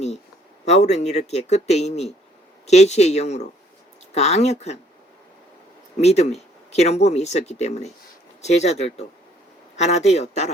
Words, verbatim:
바울은 이렇게 그때 이미 계시의 영으로 강력한 믿음에 기름 부음이 있었기 때문에 제자들도 하나 되어 따라